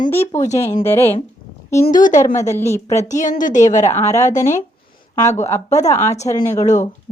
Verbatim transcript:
ನಂದಿ ಪೂಜೆ ಎಂದರೆ ಹಿಂದೂ ಧರ್ಮದಲ್ಲಿ ಪ್ರತಿಯೊಂದು ದೇವರ ಆರಾಧನೆ ಹಾಗೂ ಹಬ್ಬದ ಆಚರಣೆಗಳು